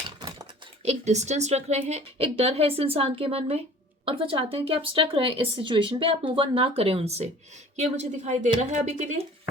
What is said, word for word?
एक डिस्टेंस रख रहे हैं, एक डर है इस इंसान के मन में और वो चाहते हैं कि आप स्टक रहें इस सिचुएशन पे, आप मूव ऑन ना करें उनसे। ये मुझे दिखाई दे रहा है अभी के लिए।